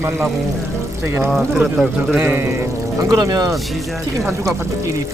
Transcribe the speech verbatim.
말라고 저기 아, 흔들어주는 거죠. 네. 안 그러면 튀김 반죽과 반죽끼리